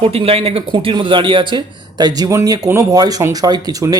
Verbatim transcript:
Supporting line একদম খুঁটির মধ্যে দাঁড়িয়ে আছে, তাই জীবন নিয়ে কোনো ভয় সংশয় কিছু নেই।